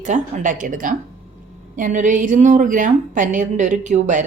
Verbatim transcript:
ഉണ്ടാക്കിയെടുക്കാം. ഞാനൊരു ഇരുന്നൂറ് ഗ്രാം പനീറിൻ്റെ ഒരു ക്യൂബായിരുന്നു